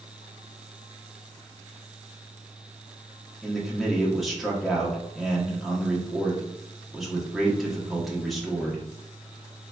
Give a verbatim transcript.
In the committee, it was struck out, and on the report was with great difficulty restored.